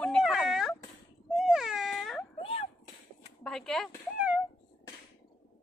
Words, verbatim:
Bye, Ke.